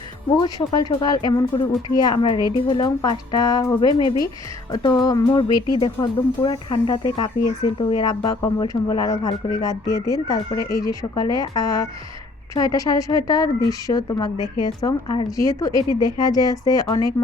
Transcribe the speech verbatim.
বহুত সকাল সকাল এমন করে উঠিয়া আমরা রেডি হলাম, পাঁচটা হবে মেবি। তো মোর বেটি দেখো একদম পুরো ঠান্ডাতে কাঁপিয়েছিল, তো এর আব্বা কম্বল সম্বল আরও ভালো করে গাদ দিয়ে দিন। তারপরে এই যে সকালে ছয়টা সাড়ে ছয়টার দৃশ্য তোমাকে দেখে আসং। আর যেহেতু এটি দেখা যায় আছে অনেক